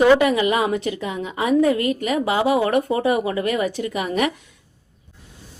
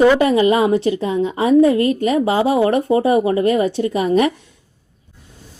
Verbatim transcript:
தோட்டங்கள்லாம் அமைச்சிருக்காங்க. அந்த வீட்டில் பாபாவோட ஃபோட்டோவை கொண்டு போய் வச்சுருக்காங்க.